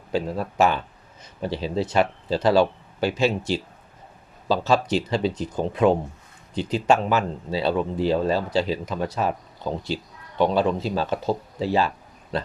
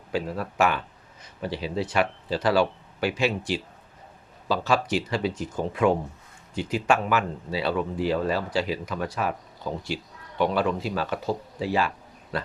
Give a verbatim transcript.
เป็นอนัตตามันจะเห็นได้ชัดแต่ถ้าเราไปเพ่งจิตบังคับจิตให้เป็นจิตของพรหมจิตที่ตั้งมั่นในอารมณ์เดียวแล้วมันจะเห็นธรรมชาติของจิตของอารมณ์ที่มากระทบได้ยากนะ